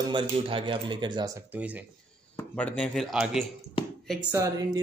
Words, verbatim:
मर्जी उठा के आप लेकर जा सकते हो इसे। बढ़ते हैं फिर आगे। XR India